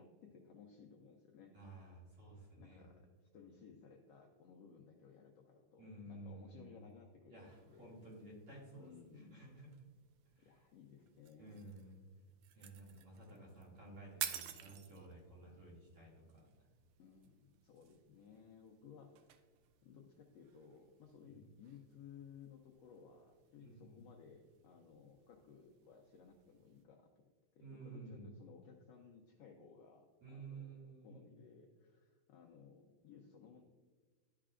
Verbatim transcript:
ってて楽しいと思うんですよね。ああ、そうですなんね。か人に指示されたこの部分だけをやるとかだと、うん、なんか面白みがなくなってくる。いや、本当に絶対そうです。うん、いや、いいですね。うん。えー、なんか正隆さん考えてますか？将来こんな風にしたいとか。うん、そうですね。僕はどっちかっていうと、まあ、そういう技術のところはそこまで、うん、あの深くは知らなくてもいいかなと思って、うん、どっちかというとそのお客さんに近い方が、うん、あの好みで、あの技術その